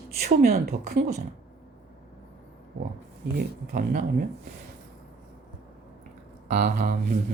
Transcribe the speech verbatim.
초면 더 큰 거잖아. 와, 이게 맞나? 아니면 아하